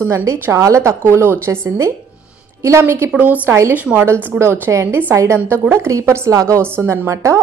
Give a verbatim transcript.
వస్తుందండి, చాలా తక్కువలో వచ్చేసింది. ఇలా మీకు ఇప్పుడు స్టైలిష్ మోడల్స్ కూడా వచ్చాయండి. సైడ్ అంతా కూడా క్రీపర్స్ లాగా వస్తుందన్నమాట.